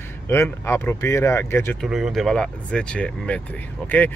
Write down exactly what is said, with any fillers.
în apropierea gadgetului undeva la zece metri. Ok?